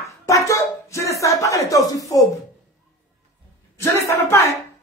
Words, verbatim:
Parce que je ne savais pas qu'elle était aussi phobe. Je ne savais pas, hein.